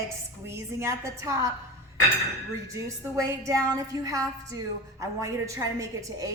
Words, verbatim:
Squeezing at the top. Reduce the weight down if you have to. I want you to try to make it to eight.